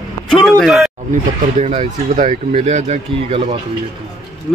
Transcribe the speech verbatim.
ਆਪਣੀ ਪੱਤਰ ਦੇਣ ਆਏ ਸੀ ਵਿਧਾਇਕ ਮਿਲਿਆ ਜਾਂ ਕੀ ਗੱਲਬਾਤ ਹੋਈ ਇੱਥੇ?